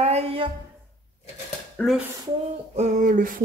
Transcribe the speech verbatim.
Le fond, euh, le fond